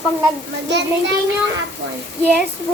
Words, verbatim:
Pag nag-nineteen yung... Yes,